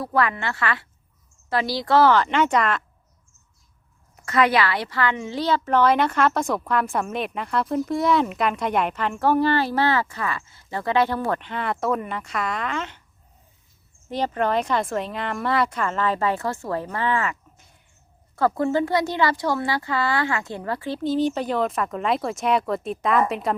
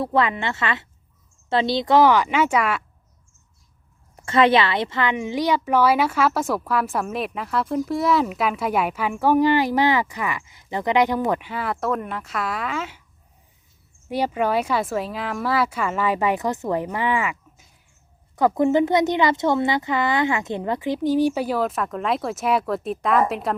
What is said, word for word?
ทุกวันนะคะตอนนี้ก็น่าจะขยายพันธุ์เรียบร้อยนะคะประสบความสำเร็จนะคะเพื่อนๆการขยายพันธุ์ก็ง่ายมากค่ะแล้วก็ได้ทั้งหมดห้าต้นนะคะเรียบร้อยค่ะสวยงามมากค่ะลายใบเขาสวยมากขอบคุณเพื่อนๆที่รับชมนะคะหากเห็นว่าคลิปนี้มีประโยชน์ฝากกดไลค์กดแชร์กดติดตามเป็นกำลัง